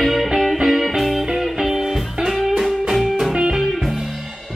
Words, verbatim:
(no speech)